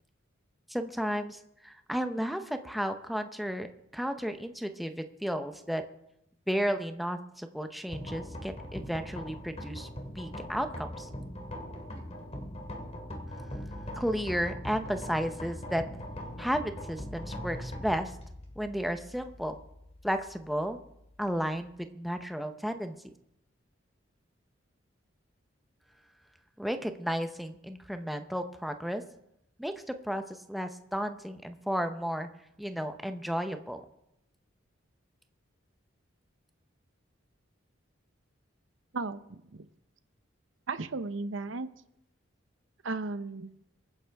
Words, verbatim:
Sometimes I laugh at how counter counterintuitive it feels that barely noticeable changes can eventually produce big outcomes. Clear emphasizes that habit systems works best when they are simple, flexible, aligned with natural tendencies. Recognizing incremental progress makes the process less daunting and far more, you know, enjoyable. Oh, actually, that um,